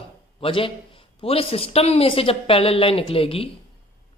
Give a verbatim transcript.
वजह पूरे सिस्टम में से जब पैरेलल लाइन निकलेगी